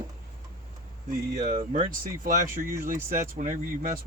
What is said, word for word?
The uh, emergency flasher usually sets whenever you mess